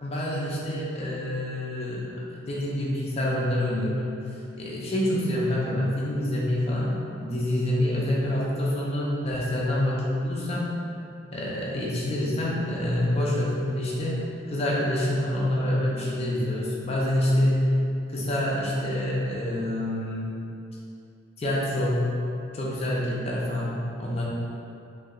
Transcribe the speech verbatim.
Ben, hani, işte, eee, dediğim gibi bilgisayar oyunları oynuyorum. Eee, şeyi çok seviyorum kanka ben, film izlemeyi falan, dizi izlemeyi. Özellikle hafta sonu derslerden vakit bulursam, eee, yetiştirirsem, eee, boş vakitimde, işte, kız arkadaşımla onunla beraber bir şeyler izliyoruz. Bazen, işte, kısa, işte, emm, tiyatro, Çok Güzel Hareketler falan onlar.